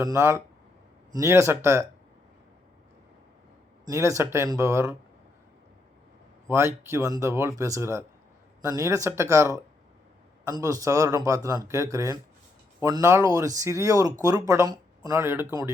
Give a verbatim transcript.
சொன்னால் நீலசட்டை நீலசட்டை என்பவர் வாய்க்கு வந்த போல் பேசுகிறார். நான் நீலசட்டைக்காரர் அன்பு சகோதரிடம் பார்த்து நான் கேட்குறேன், உன்னால் ஒரு சிறிய ஒரு குறுப்படம் உன்னால் எடுக்க முடியும்?